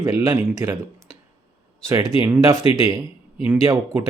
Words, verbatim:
వెళ్ళ నింತಿರದು. So at the end of the day India ಒಕ್ಕೂಟ